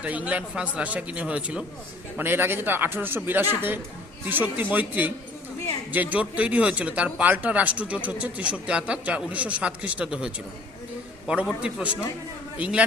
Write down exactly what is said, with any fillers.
England France রাশিয়াকে নিয়ে হয়েছিল। মানে এর আগে যেটা আঠারোশো বিরাশিতে ত্রিশক্তি মৈত্রী যে জোট তৈরি হয়েছিল তার পাল্টা রাষ্ট্র জোট হচ্ছে ত্রিশক্তি আতাত, যা উনিশশো সাত খ্রিস্টাব্দে হয়েছিল। পরবর্তী প্রশ্ন, ইংল্যান্ড